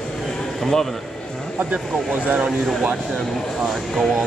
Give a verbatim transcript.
I'm loving it. How difficult was that on you to watch them uh, go all